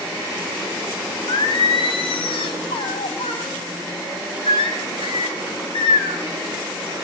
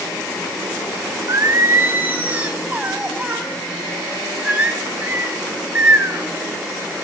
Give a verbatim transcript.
(no speech)